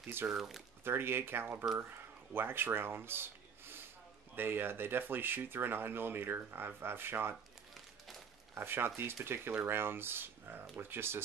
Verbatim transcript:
These are thirty-eight caliber wax rounds. They uh, they definitely shoot through a nine millimeter. I've I've shot I've shot these particular rounds uh, with just a